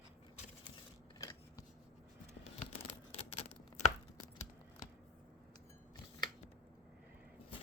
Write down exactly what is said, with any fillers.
(no speech)